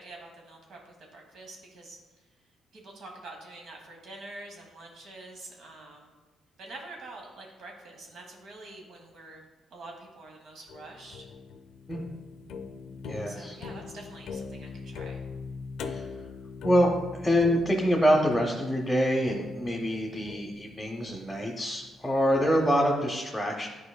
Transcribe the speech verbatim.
about the meal prep with the breakfast, because people talk about doing that for dinners and lunches, um, but never about like breakfast. And that's really when we're, a lot of people are the most rushed. Mm. So Yes. yeah, that's definitely something I could try. Well, and thinking about the rest of your day and maybe the evenings and nights, are there a lot of distractions